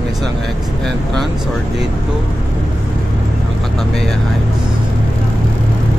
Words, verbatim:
Isang entrance or gate two ng Katameyya Heights.